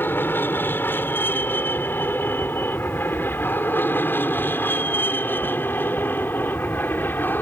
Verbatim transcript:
(no speech)